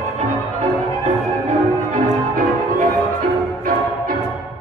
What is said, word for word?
(no speech)